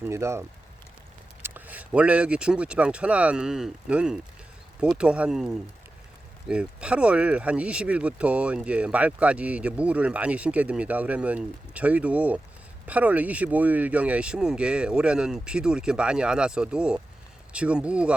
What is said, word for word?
입니다. 원래 여기 중부지방 천안은 보통 한 팔월 한 이십 일부터 이제 말까지 이제 무를 많이 심게 됩니다. 그러면 저희도 팔월 이십오 일경에 심은 게 올해는 비도 이렇게 많이 안 왔어도 지금 무가